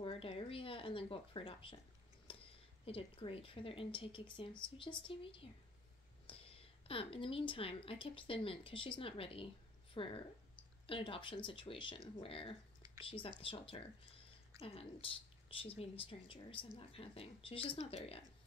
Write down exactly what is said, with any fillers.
for diarrhea and then go up for adoption. They did great for their intake exams, so just stay right here. Um, in the meantime, I kept Thin Mint because she's not ready for an adoption situation where she's at the shelter and she's meeting strangers and that kind of thing. She's just not there yet.